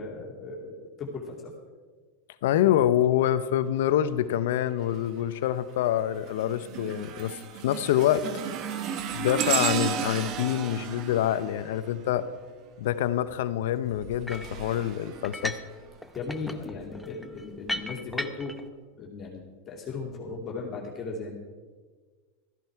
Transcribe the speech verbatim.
الطب والفلسفه. ايوه، وفي ابن رشد كمان والشرح بتاع الارسطو يعني، بس في نفس الوقت دافع عن عن الدين مش ضد العقل يعني. عارف انت، ده كان مدخل مهم جدا في حوار الفلسفه يا ابني. يعني الناس دي برضه يعني تاثيرهم في اوروبا بان بعد كده زي